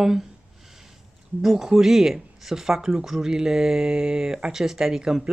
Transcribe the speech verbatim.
bucurie să fac lucrurile acestea, adică îmi